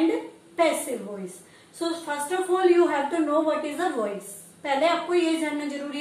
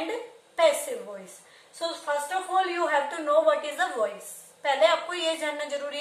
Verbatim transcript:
and passive voice. So first of all you have to know what is a voice. पहले आपको ये जानना जरूरी